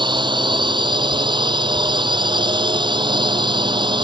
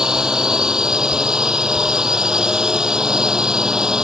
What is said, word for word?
(no speech)